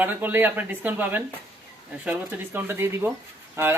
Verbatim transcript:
Order করলেই আপনি discount পাবেন, সর্বোচ্চ ডিসকাউন্টটা দিয়ে দিব। আর